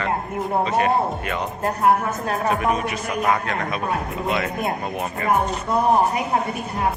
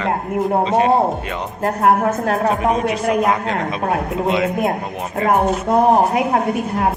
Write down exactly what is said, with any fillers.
แบบ New Normal นะคะเพราะฉะนั้นเราต้องเว้นระยะห่างปล่อยเป็นเวฟเนี่ยเราก็ให้ความยุติธรรม